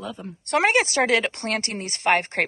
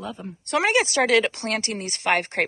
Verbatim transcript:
Love them. So I'm going to get started planting these five crepe